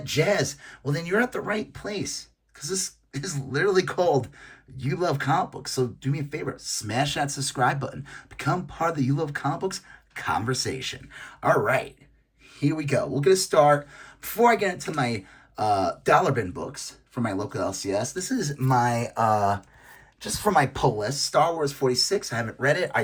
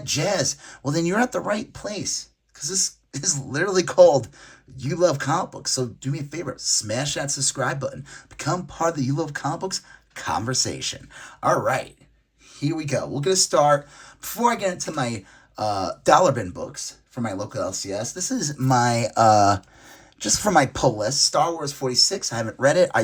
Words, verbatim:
jazz, well, then you're at the right place, because this is literally called You Love Comic Books. So do me a favor, smash that subscribe button. Become part of the You Love Comic Books conversation. All right, here we go. We're going to start, before I get into my uh, dollar bin books for my local L C S, this is my, uh, just for my pull list, Star Wars forty-six. I haven't read it. I